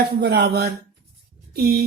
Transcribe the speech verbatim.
F बराबर ई